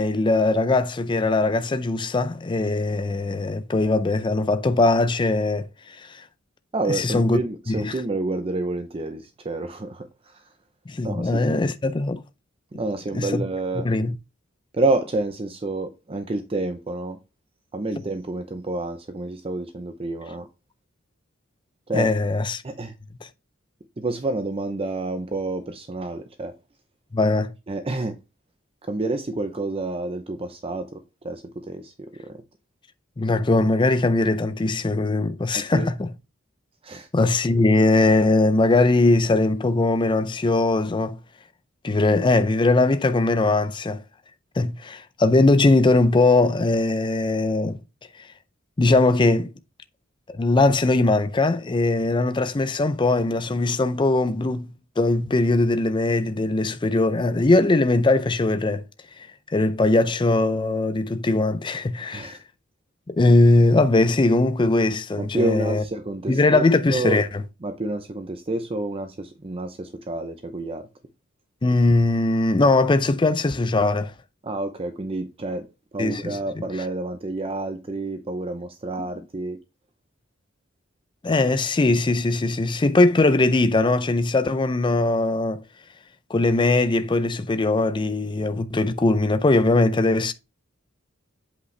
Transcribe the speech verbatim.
il ragazzo che era la ragazza giusta e poi vabbè hanno fatto pace Ah, e beh, si se è un sono film, se è goduti. un film me lo guarderei volentieri, sincero. Sì, No, sì, sì. è stato, No, no, sì, è un è stato bel... carino. Però, cioè, nel senso, anche il tempo, no? A me il tempo mette un po' ansia, come ti stavo dicendo prima, no? Cioè, Eh, assolutamente. ti posso fare una domanda un po' personale, cioè, Vai, vai. eh, cambieresti qualcosa del tuo passato? Cioè, se potessi, ovviamente. Ecco, magari cambierei tantissime cose nel Ah, sì? passato. Ma sì, eh, magari sarei un poco meno ansioso, vivere, eh, vivere la vita con meno ansia. Avendo genitori un po', eh, diciamo che l'ansia non gli manca e l'hanno trasmessa un po' e me la sono vista un po' brutta il periodo delle medie, delle superiori. Eh, io alle elementari facevo il re, ero il pagliaccio di tutti quanti. Eh, vabbè, sì, comunque questo, Ma più è cioè, un'ansia con te vivere la vita più stesso, serena. ma più un'ansia con te stesso o un'ansia un'ansia sociale, cioè con gli altri? Mm, no, penso più ansia sociale. Ah, ok, quindi, cioè, Sì, sì, sì, paura a sì. parlare davanti agli altri, paura a mostrarti. Eh sì, sì, sì, sì, sì, sì. Poi è progredita, no? Cioè, è iniziato con, uh, con le medie e poi le superiori, ha avuto il culmine. Poi ovviamente adesso